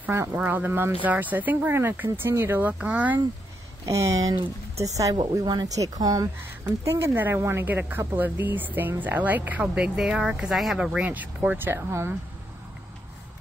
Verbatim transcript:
front where all the mums are. So I think we're going to continue to look on and decide what we want to take home. I'm thinking that I want to get a couple of these things. I like how big they are because I have a ranch porch at home.